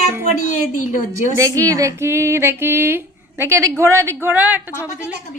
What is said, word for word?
পরিয়ে দিল। দেখি দেখি দেখি দেখি এদিক ঘোরো এদিক ঘোরো একটা ছবি তুলে